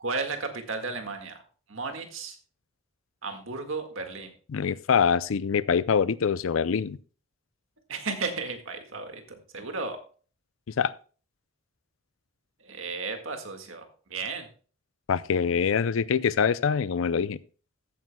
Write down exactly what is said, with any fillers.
¿Cuál es la capital de Alemania? Múnich, Hamburgo, Berlín. Muy fácil, mi país favorito, socio, Berlín. Mi país favorito. ¿Seguro? Quizá, Epa, socio. Bien. para que veas, así es que el que sabe, sabe, como lo dije.